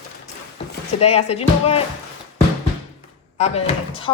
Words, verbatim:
today I said, you know what? I've been talking